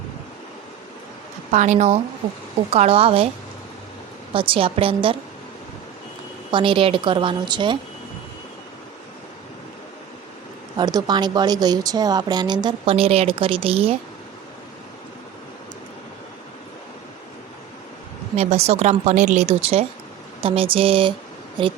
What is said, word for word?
પાણીનો ઉકાળો આવે પછી આપણે અંદર પનીર એડ કરવાનું છે. અડધું પાણી બળી ગયું છે. હવે આપણે આની અંદર પનીર એડ કરી દઈએ. મેં બસો ગ્રામ પનીર લીધું છે. તમે જે રીત